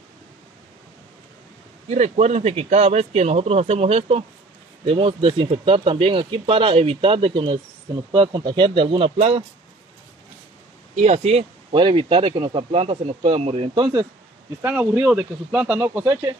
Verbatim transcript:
Y recuérdense que cada vez que nosotros hacemos esto, debemos desinfectar también aquí para evitar de que nos, se nos pueda contagiar de alguna plaga. Y así poder evitar de que nuestra planta se nos pueda morir. Entonces, si están aburridos de que su planta no coseche,